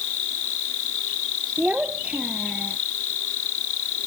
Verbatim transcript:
Filter.